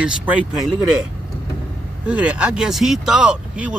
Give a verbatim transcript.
spray paint. Look at that. Look at that. I guess he thought he was